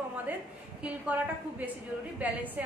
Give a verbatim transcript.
আমাদের হিল করাটা খুব বেশি জরুরি, ব্যালেন্সে